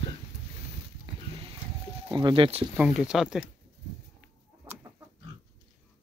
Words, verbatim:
Cum vedeți, sunt înghețate.